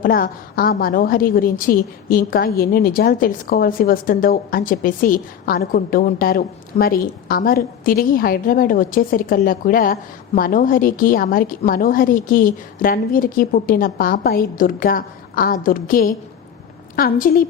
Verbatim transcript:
ఆ మనోహరి గురించి ఇంకా ఎన్ని నిజాలు తెలుసుకోవాల్సి వస్తుందో అని చెప్పేసి అనుకుంటూ ఉంటారు. మరి అమర్ తిరిగి హైదరాబాద్ వచ్చేసరికల్లా కూడా మనోహరికి అమర్కి మనోహరికి రణ్వీర్కి పుట్టిన పాపాయి దుర్గా, ఆ దుర్గే అంజలి